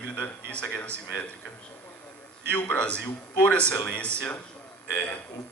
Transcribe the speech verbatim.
híbrida, isso é guerra simétrica. E o Brasil, por excelência, é o